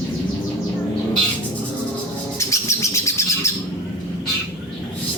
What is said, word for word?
(no speech)